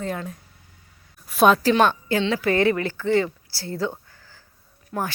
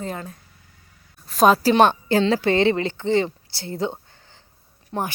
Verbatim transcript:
ാണ് ഫാത്തിമ എന്ന പേര് വിളിക്കുകയും ചെയ്തു.